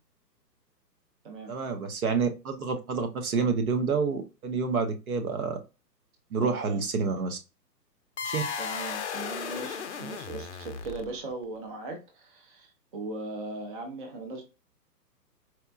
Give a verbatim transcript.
تمام. تمام، بس يعني اضغط اضغط نفسي جامد اليوم ده، وتاني يوم بعد كده يبقى نروح على السينما مثلا. ماشي. تمام تمام ماشي ماشي، بس شوف كده يا باشا وانا معاك. ويا عمي احنا مالناش